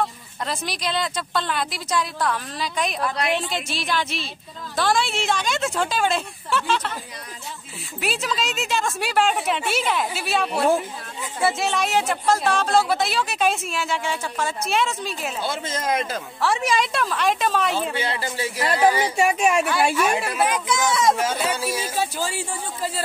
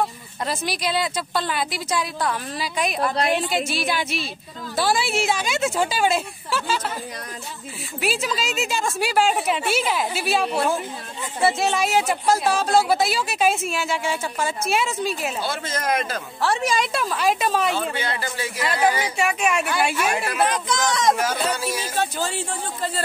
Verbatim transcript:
रश्मि के लिए चप्पल लाई थी बेचारी, तो हमने कही अब इनके जीजा जी दोनों ही जीजा गए थे छोटे बड़े बीच में गई थी जहाँ रश्मि बैठ के, ठीक है दिव्या बोलो तो जे लाई है चप्पल। तो आप लोग बताइयो कि कैसी है जाके चप्पल, अच्छी है रश्मि के लिए? और भी आइटम और भी आइटम आइटम आई है, आइटम में क्या क्या है दिखाइए। छोरी तो